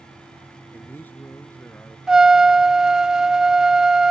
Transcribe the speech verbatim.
In these rooms there are